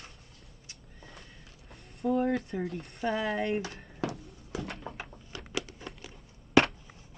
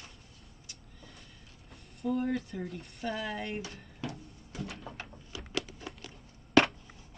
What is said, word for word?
four thirty-five,